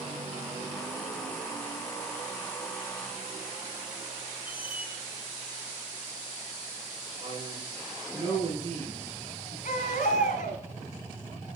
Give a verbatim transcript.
Um, no, indeed.